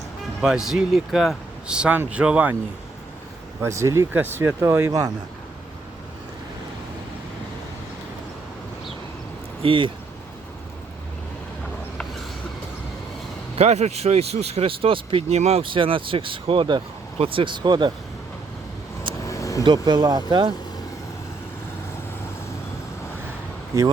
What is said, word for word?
Базилика Сан-Джованни, базилика Святого Ивана. І кажуть, що Ісус Христос піднімався на цих сходах, по цих сходах до Пилата.